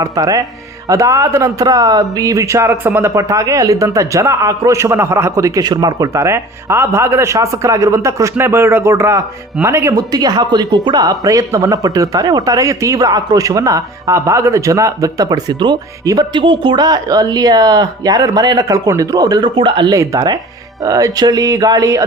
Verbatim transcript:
ಮಾಡ್ತಾರೆ. ಅದಾದ ನಂತರ ಈ ವಿಚಾರಕ್ಕೆ ಸಂಬಂಧಪಟ್ಟ ಹಾಗೆ ಅಲ್ಲಿದ್ದಂಥ ಜನ ಆಕ್ರೋಶವನ್ನು ಹೊರಹಾಕೋದಕ್ಕೆ ಶುರು ಮಾಡ್ಕೊಳ್ತಾರೆ. ಆ ಭಾಗದ ಶಾಸಕರಾಗಿರುವಂಥ ಕೃಷ್ಣಬೈರೇಗೌಡರ ಮನೆಗೆ ಮುತ್ತಿಗೆ ಹಾಕೋದಕ್ಕೂ ಕೂಡ ಪ್ರಯತ್ನವನ್ನು ಪಟ್ಟಿರ್ತಾರೆ. ಒಟ್ಟಾರೆಯಾಗಿ ತೀವ್ರ ಆಕ್ರೋಶವನ್ನು ಆ ಭಾಗದ ಜನ ವ್ಯಕ್ತಪಡಿಸಿದ್ರು. ಇವತ್ತಿಗೂ ಕೂಡ ಅಲ್ಲಿಯ ಯಾರ್ಯಾರು ಮನೆಯನ್ನು ಕಳ್ಕೊಂಡಿದ್ರು ಅವರೆಲ್ಲರೂ ಕೂಡ ಅಲ್ಲೇ ಇದ್ದಾರೆ. ಚಳಿ ಗಾಳಿ